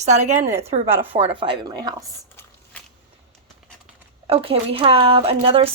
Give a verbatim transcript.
that again, and it threw about a four to five in my house. Okay, we have another